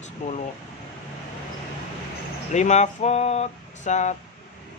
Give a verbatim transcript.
sepuluh lima volt satu